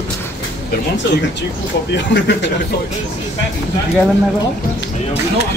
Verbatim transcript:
Pero Monse, chico, papi. ¿Qué galan na ba?